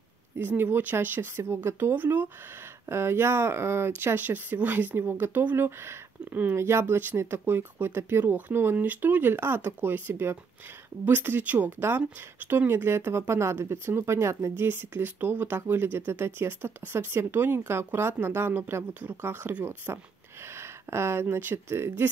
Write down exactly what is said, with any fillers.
из него чаще всего готовлю. Я чаще всего из него готовлю яблочный такой какой-то пирог. Ну, он не штрудель, а такой себе быстрячок, да. Что мне для этого понадобится? Ну, понятно, десять листов. Вот так выглядит это тесто. Совсем тоненькое, аккуратно, да, оно прям вот в руках рвется. Значит, десять